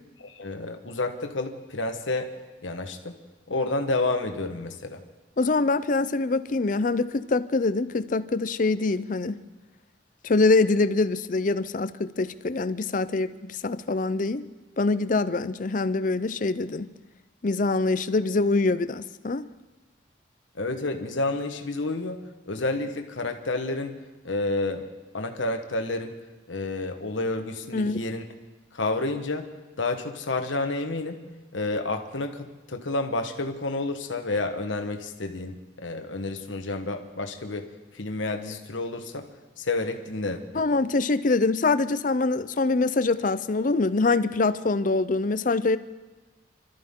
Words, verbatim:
Ee, uzakta kalıp Prens'e yanaştım. Oradan devam ediyorum mesela. O zaman ben Prens'e bir bakayım ya. Hem de kırk dakika dedin. kırk dakikada şey değil hani. Tolere edilebilir bir süre. Yarım saat kırk dakika. Yani bir saate yakın, bir saat falan değil. Bana gider bence. Hem de böyle şey dedin. Mizah anlayışı da bize uyuyor biraz. Ha? Evet, evet, mizah anlayışı bize uyuyor. Özellikle karakterlerin, e, ana karakterlerin e, olay örgüsündeki Hı. yerini kavrayınca daha çok saracağına eminim. E, aklına ka- takılan başka bir konu olursa veya önermek istediğin, e, öneri sunacağın ba- başka bir film veya dizi türü olursa severek dinlerim. Tamam, teşekkür ederim. Sadece sen bana son bir mesaj atarsın, olur mu? Hangi platformda olduğunu mesajla